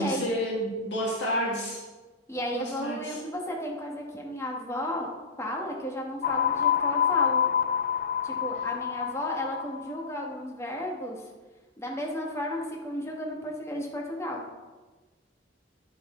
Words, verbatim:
E aí, Você, boas tardes. e aí Boas evoluiu com tardes. você. Tem coisa que a minha avó fala que eu já não falo do jeito que ela fala. Tipo, a minha avó, ela conjuga alguns verbos da mesma forma que se conjuga no português de Portugal.